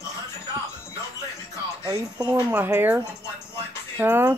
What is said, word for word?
Are you pulling my hair? Huh?